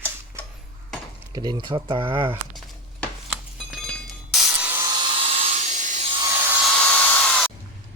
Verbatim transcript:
กระเด็นเข้าตา